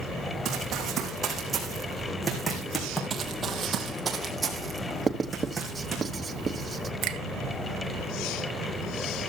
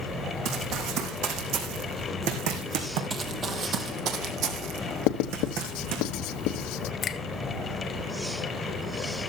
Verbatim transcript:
(no speech)